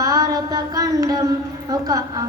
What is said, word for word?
భారత ఖండం ఒక